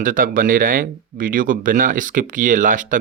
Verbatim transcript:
अंत तक बने रहें, वीडियो को बिना स्किप किए लास्ट तक